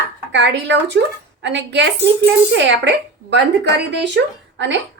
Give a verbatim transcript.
કાઢી લઉં છું અને ગેસની ફ્લેમ છે આપણે બંધ કરી દઈશું અને